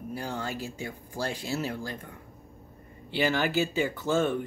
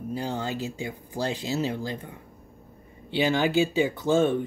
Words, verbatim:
No, I get their flesh and their liver. Yeah, and I get their clothes.